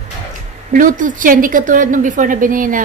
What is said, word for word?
Bluetooth siya. Hindi katulad nung before na binili na